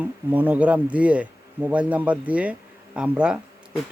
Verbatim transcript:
monogram দিয়ে mobile number দিয়ে আমরা